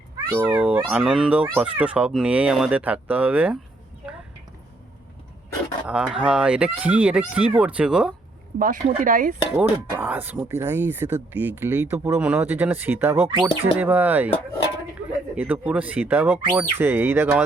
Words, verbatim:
তো আনন্দ কষ্ট সব নিয়েই আমাদের থাকতে হবে। আহা, এটা কি এটা কি পড়ছে গো? বাসমতি রাইস। ওরে বাসমতি রাইস, এ তো দেখলেই তো পুরো মনে হচ্ছে যেন সীতাভোগ পড়ছে রে ভাই, এ তো পুরো সীতাভোগ পড়ছে। এই দেখো